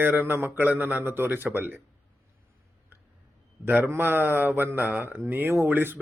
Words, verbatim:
ಧರ್ಮೀಯರನ್ನ ಮಕ್ಕಳನ್ನು ನಾನು ತೋರಿಸಬಲ್ಲೆ. ಧರ್ಮವನ್ನ ನೀವು ಉಳಿಸಬೇಕು.